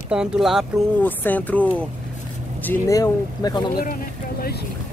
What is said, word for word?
Voltando lá pro centro de neo... Como é que é o nome? Neuronefrologia.